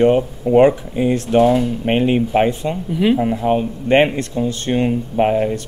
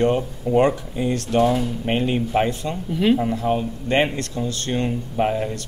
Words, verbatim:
Job work is done mainly in Python, mm-hmm. and how then is consumed by